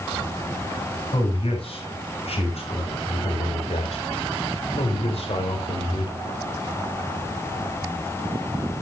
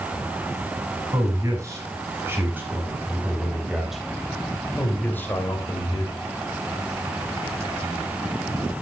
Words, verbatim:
Oh, yes, she exclaimed with a little gasp. Oh, yes, I often did.